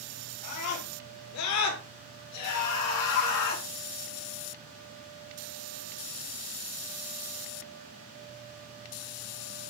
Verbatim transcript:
(no speech)